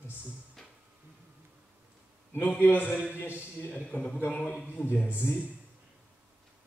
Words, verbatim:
nubwo ibibazo ari byinshi ariko ndavugamo iby'ingenzi